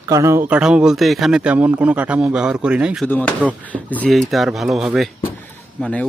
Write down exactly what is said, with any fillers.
কাঠামো বলতে এখানে তেমন কোনো কাঠামো ব্যবহার করি নাই, শুধুমাত্র জিআই তার ভালোভাবে মানে